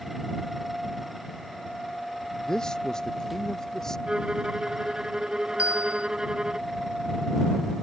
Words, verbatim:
This was the king of the sea.